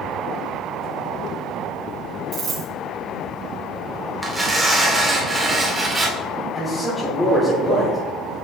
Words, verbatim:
And such a roar as it was.